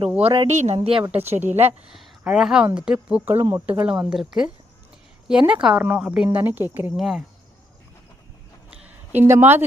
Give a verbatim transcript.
ஒரு அடி நந்தியாவட்ட செடியில் அழகாக வந்துட்டு பூக்களும் மொட்டுகளும் வந்திருக்கு. என்ன காரணம் அப்படின்னு தானே கேட்குறீங்க. இந்த மாதிரி